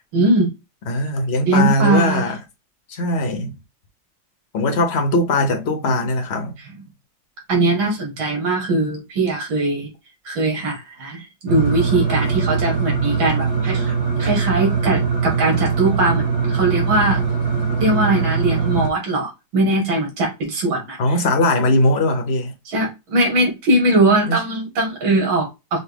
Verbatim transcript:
อืมอ่าเลี้ยงปลาเลี้ยงปลาหรือว่าใช่ผมก็ชอบทำตู้ปลาจัดตู้ปลาเนี่ยแหละครับอันเนี้ยน่าสนใจมากคือพี่อะเคยเคยหาดูวิธีการที่เขาจะเหมือนมีการแบบคล้ายๆกับกับการจัดตู้ปลาเหมือนเขาเรียกว่าเรียกว่าอะไรนะเลี้ยงมอสเหรอไม่แน่ใจเหมือนจัดเป็นส่วนอะ อ๋อสาหร่ายมาริโมะด้วยเหรอครับพี่ใช่ไม่ไม่พี่ไม่รู้ว่าต้องไม่ใช่ต้องเออออกออก